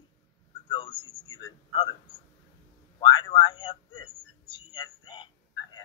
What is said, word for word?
with those he's given others. Why do I have this and she has that? I